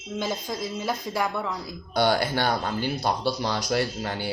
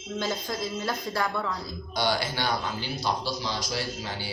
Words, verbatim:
الملف الملف ده عباره عن ايه؟ آه احنا عاملين تعاقدات مع شويه يعني